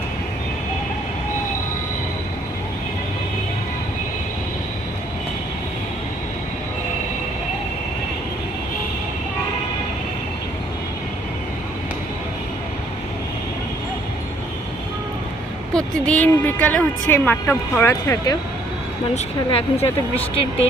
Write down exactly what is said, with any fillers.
প্রতিদিন বিকালে হচ্ছে এই মাঠটা ভরা থাকে মানুষ খেলে। এখন যেহেতু বৃষ্টির দিন